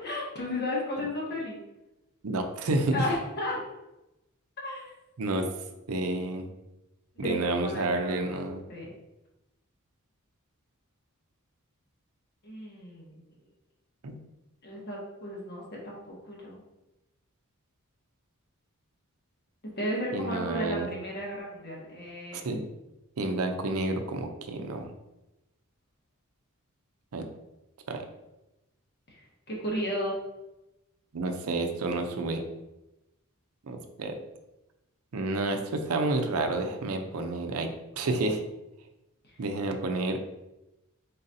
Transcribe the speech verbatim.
Tu fizesse com eu sou feliz. Não. No sé. Digamos, a ver, Demora, no no. sé. Mm, esa, pues no sé tampoco yo. Debe ser Y como algo de la no, Primera Guerra Mundial. Eh, sí, en blanco y negro como que no. Ay, ay, qué curioso. no sé, esto no sube. No, espérate. No, esto está muy raro. Déjame poner. Ay, déjame poner